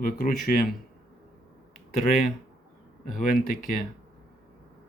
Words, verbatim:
Викручуємо три гвинтики